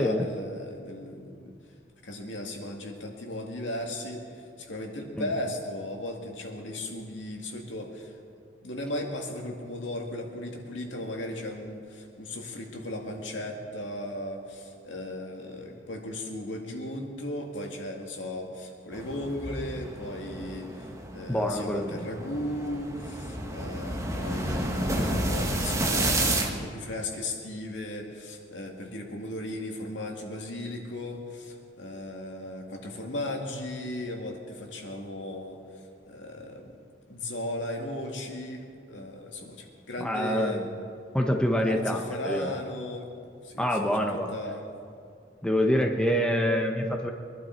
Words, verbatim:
A casa mia si mangia in tanti modi diversi, sicuramente il pesto, a volte diciamo dei sughi, di solito non è mai pasta col pomodoro, quella pulita pulita, ma magari c'è un, un soffritto con la pancetta, eh, poi col sugo aggiunto, poi c'è, non so, con le vongole, poi eh, si fa il ragù, eh, fresche estive, eh, per dire pomodorini, formaggio, basilico, eh, quattro formaggi, a volte facciamo zola e noci, eh, insomma c'è grande, ah, molta più varietà. Zafferano, sì, ah, buono, buono. Devo dire che mi ha fatto